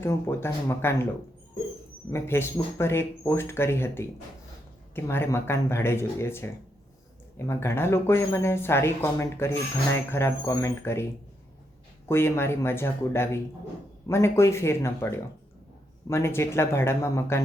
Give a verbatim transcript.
કે હું પોતાને મકાન લઉં. મેં ફેસબુક પર એક પોસ્ટ કરી હતી કે મારે મકાન ભાડે જોઈએ છે. એમાં ઘણા લોકોએ મને સારી કોમેન્ટ કરી, ઘણાએ ખરાબ કોમેન્ટ કરી, કોઈએ મારી મજાક ઉડાવી. મને કોઈ ફેર ન પડ્યો. મને જેટલા ભાડામાં મકાન